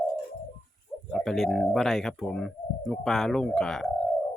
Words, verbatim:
เอาไปเล่นบ่ได้ครับผมนกปลาลงกะ